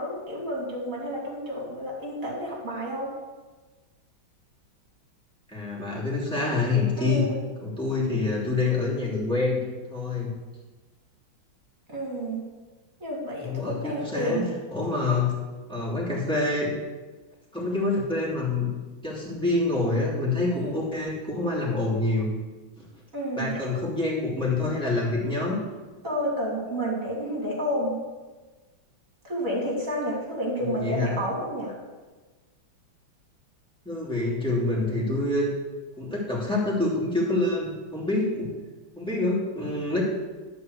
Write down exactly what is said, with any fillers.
kiểu gần trường mình hay là trong trường là yên tĩnh để học bài không? À, bà ở ký túc xá hả? Hèn chi. Ừ. Còn tôi thì à, tôi đang ở nhà người quen thôi. Ừ. Nhưng mà bởi vì Không tôi ở cũng ký túc đang xá. tìm. Ủa mà ờ, quán cà phê, có mấy cái quán cà phê mà cho sinh viên ngồi á, mình thấy cũng ok, Ừ. cũng không ai làm ồn nhiều. Ừ. Bà cần không gian một mình thôi hay là làm việc nhóm? Tôi cần một mình để để ôn. Thư viện thì sao nhỉ? Thư viện trường Ồ mình vậy dạo này hả? ổn không nhỉ? Thư viện trường mình thì tôi cũng ít đọc sách đó, tôi cũng chưa có lên, không biết không biết nữa. Ừm,